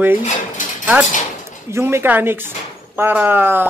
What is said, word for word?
At yung mechanics para